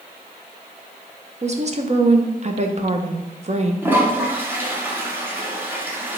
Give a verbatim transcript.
Was Mister Berwin? I beg pardon, Vrain.